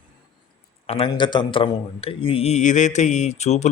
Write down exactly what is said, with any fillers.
అనంగతంత్రము అంటే ఈ ఇదైతే ఈ చూపులు